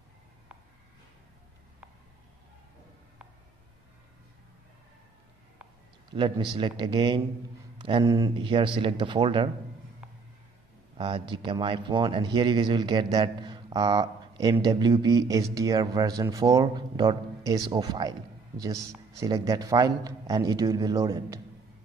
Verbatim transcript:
Let me select again, and here select the folder uh, Gcam iPhone, and here you guys will get that uh, M W P H D R version four dot S O file. Just select that file and it will be loaded.